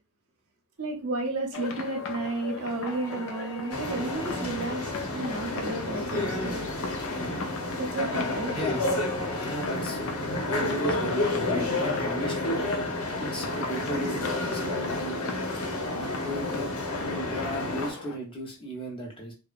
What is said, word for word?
Like while uh, sleeping at night or early in the morning, like it removes relaxation and not allow reflection. That's what I think. Yeah, that's right. I wish to it's better if uh, there are ways to reduce even that risk.